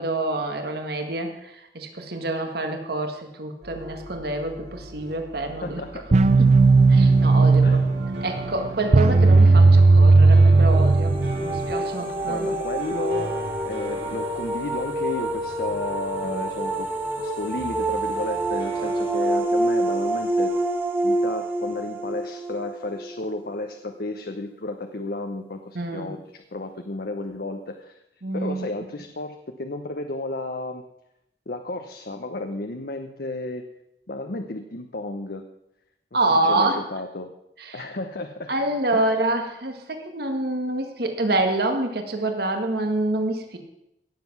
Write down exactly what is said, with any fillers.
ero alle medie e ci costringevano a fare le corse e tutto, e mi nascondevo il più possibile per non dover... No, odio. Ecco, qualcosa che non mi faccia correre, perché lo odio. Mi spiacciono proprio. Quello eh, lo condivido anche io, questo, diciamo, questo limite, tra virgolette, nel senso che anche a me banalmente l'età tipo andare in palestra e fare solo palestra pesi, addirittura tapirulan, qualcosa mm. che oggi ci ho provato innumerevoli volte. Però lo sai, altri sport che non prevedono la, la corsa, ma guarda, mi viene in mente banalmente il ping pong. Non so se ci hai mai giocato. Allora, sai che non, non mi ispira, è bello, mi piace guardarlo, ma non mi ispira.